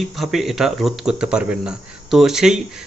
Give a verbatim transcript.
ঠিকভাবে এটা রোধ করতে পারবেন না। তো সেই